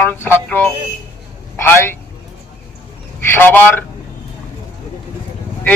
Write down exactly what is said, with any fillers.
ছাত্র ভাই সবার